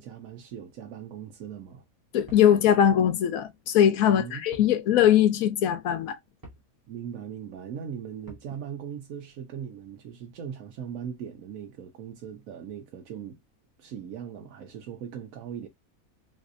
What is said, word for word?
加班是有加班工资的吗？对，有加班工资的，所以他们才乐意去加班嘛。明白明白。那你们的加班工资是跟你们就是正常上班点的那个工资的那个就是一样的吗？还是说会更高一点？